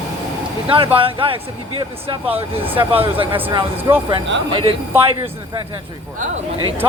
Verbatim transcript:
He's not a violent guy, except he beat up his stepfather because his stepfather was like messing around with his girlfriend. Oh, and he did five years in the penitentiary for it. Oh, and he